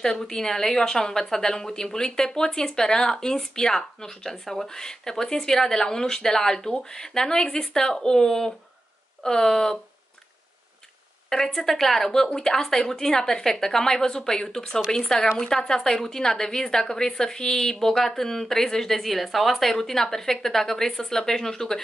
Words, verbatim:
rutinele, eu așa am învățat de-a lungul timpului, te poți inspira, inspira, nu știu ce înseamnă, te poți inspira de la unul și de la altul, dar nu există o uh, rețetă clară. Bă, uite, asta e rutina perfectă, că am mai văzut pe YouTube sau pe Instagram, uitați, asta e rutina de vis dacă vrei să fii bogat în treizeci de zile, sau asta e rutina perfectă dacă vrei să slăbești nu știu cât.